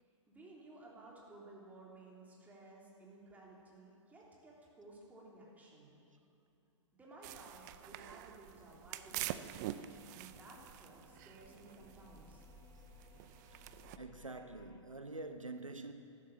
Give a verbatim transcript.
We knew about global warming, stress, inequality, yet kept postponing action. They might ask if aggregate our wider and that thought scarcely compounds. Exactly. Earlier generation